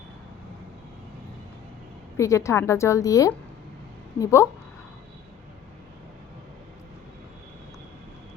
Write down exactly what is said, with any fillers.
ফ্রিজের ঠান্ডা জল দিয়ে নিব।